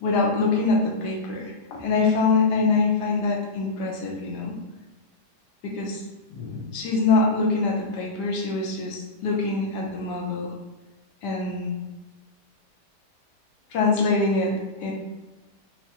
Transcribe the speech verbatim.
without looking at the paper. And I found and I find that impressive, you know, because she's not looking at the paper, she was just looking at the model and translating it, it